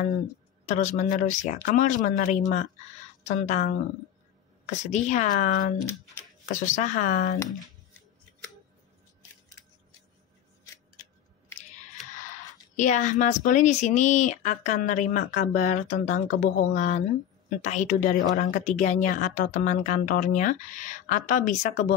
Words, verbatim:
terus-menerus ya. Kamu harus menerima tentang kesedihan, kesusahan. Ya, maskulin di sini akan nerima kabar tentang kebohongan, entah itu dari orang ketiganya atau teman kantornya, atau bisa kebohongan